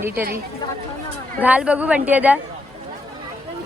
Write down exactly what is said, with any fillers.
तरी घाल बघू बंटी आता